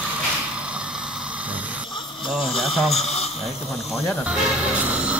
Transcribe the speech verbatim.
Rồi đã xong. Đấy, cái phần khó nhất là